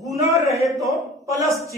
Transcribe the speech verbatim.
गुना रहे तो प्लस